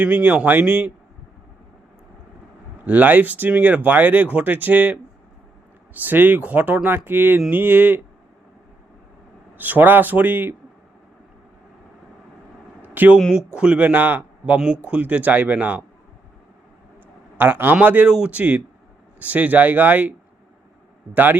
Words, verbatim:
স্ট্রিমিংয়ে হয়নি, লাইভ স্ট্রিমিংয়ের বাইরে ঘটেছে, সেই ঘটনাকে নিয়ে সরাসরি কেউ মুখ খুলবে না বা মুখ খুলতে চাইবে না। আর আমাদেরও উচিত সেই জায়গায় দাঁড়িয়ে